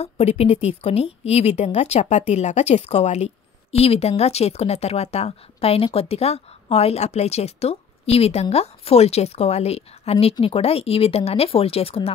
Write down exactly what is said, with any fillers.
పొడిపిండి తీసుకొని ఈ విధంగా చపాతీలాగా చేసుకోవాలి. ఈ విధంగా చేసుకున్న తర్వాత పైన కొద్దిగా ఆయిల్ అప్లై చేస్తూ ఈ విధంగా ఫోల్డ్ చేసుకోవాలి. అన్నిటిని కూడా ఈ విధంగానే ఫోల్డ్ చేసుకుందాం.